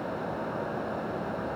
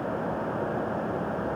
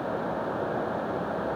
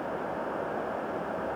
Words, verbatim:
(no speech)